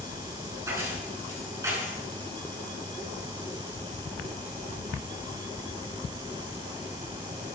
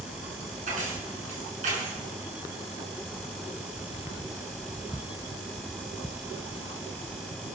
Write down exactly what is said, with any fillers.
(no speech)